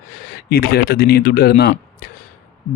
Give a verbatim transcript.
ഇത് കേട്ടതിനെ തുടർന്ന്